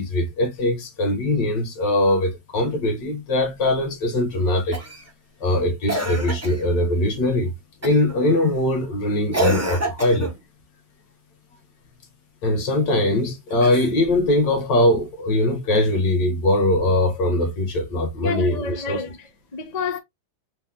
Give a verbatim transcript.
with ethics, convenience, uh, with accountability, that balance isn't dramatic. Uh, it is revolution- uh, revolutionary. In, in a world running on autopilot, and sometimes I even think of how you know casually we borrow uh, from the future, not money, resources. because